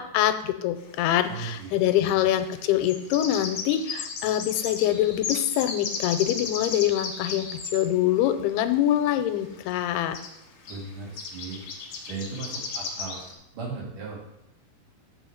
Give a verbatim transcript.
manfaat gitu kan. Nah dari hal yang kecil itu nanti uh, bisa jadi lebih besar nih Kak. Jadi dimulai dari langkah yang kecil dulu dengan mulai nih Kak. Benar sih, dan itu masuk akal banget ya.